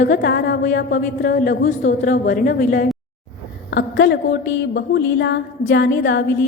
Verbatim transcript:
जगत आरावया पवित्र लघुस्तोत्र वर्णविलय अक्कलकोटी बहुलीला ज्याने दाविली